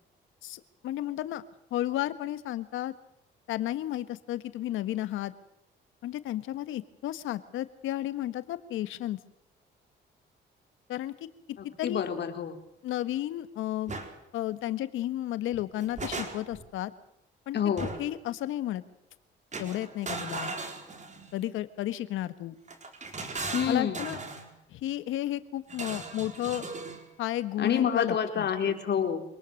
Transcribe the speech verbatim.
स म्हणजे म्हणतात ना, हळुवारपणे सांगतात. त्यांनाही माहीत असतं, की तुम्ही नवीन आहात. म्हणजे त्यांच्यामध्ये इतकं सातत्य आणि म्हणतात ना पेशन्स. कारण की अगदी कितीतरी बरोबर. हो. नवीन अ, अ, त्यांच्या टीममधले लोकांना ते शिकवत असतात. पण ते हो. कुठेही असं नाही म्हणत, "एवढं येत नाही का तुला? कधी क कधी शिकणार तू?" मला हं. वाटतं ना, ही हे हे खूप म मोठं हा एक गुण आणि आहे किंवा महत्वाचं लक्षण. आहेच. हो.